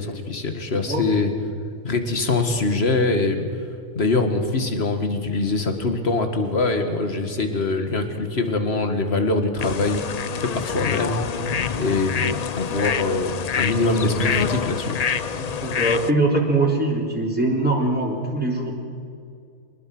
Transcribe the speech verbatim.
artificielle. Je suis assez réticent au sujet et d'ailleurs mon fils il a envie d'utiliser ça tout le temps à tout va et moi j'essaye de lui inculquer vraiment les valeurs du travail fait par soi-même et avoir euh, un minimum d'esprit critique là-dessus. Euh, figure-toi que moi aussi, je l'utilise énormément tous les jours.